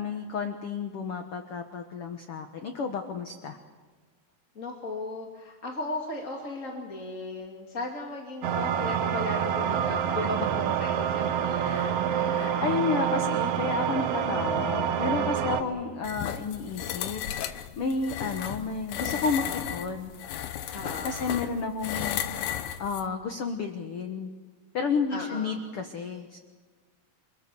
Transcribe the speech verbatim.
May konting bumabagabag lang sa'kin. Ikaw ba kumusta? Naku, ako okey, okey lang din. Sana maging okey at palagi gumaga gumagabang sa isip mo 'yan. Ayun nga kasi kaya ako napatawag. Meron kasi akong, ah, iniisip. May ano, may gusto kong mag-ipon Oo, kasi meron akong, ah, gustong bilhin. Pero hindi siya oo. need kasi.